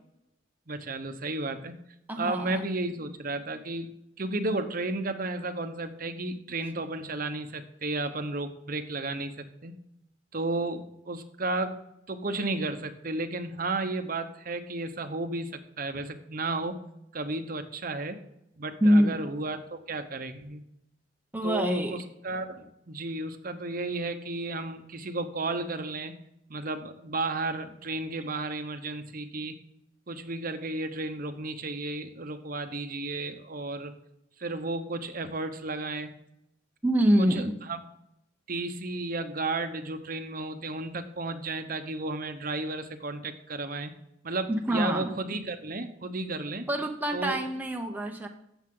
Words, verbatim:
बचा लो, सही बात है। अ, मैं भी हाँ। यही सोच रहा था कि क्योंकि देखो ट्रेन का तो ऐसा कॉन्सेप्ट है कि ट्रेन तो अपन चला नहीं सकते या अपन रोक ब्रेक लगा नहीं सकते, तो उसका तो कुछ नहीं कर सकते। लेकिन हाँ, ये बात है कि ऐसा हो भी सकता है, वैसे ना हो कभी तो अच्छा है, बट अगर हम्म। हुआ तो क्या करेंगे। तो वही। उसका, जी उसका तो यही है कि हम किसी को कॉल कर लें, मतलब बाहर, ट्रेन के बाहर इमरजेंसी की, कुछ भी करके ये ट्रेन रुकनी चाहिए, रुकवा दीजिए, और फिर वो कुछ एफर्ट्स लगाएं। कुछ हम्म। हम टीसी या गार्ड जो ट्रेन में होते हैं उन तक पहुंच जाएं, ताकि वो हमें ड्राइवर से कांटेक्ट करवाएं, मतलब या वो हाँ, खुद ही कर लें, खुद ही कर लें। पर उतना तो टाइम नहीं होगा शायद।